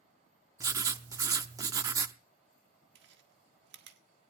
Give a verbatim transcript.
(no speech)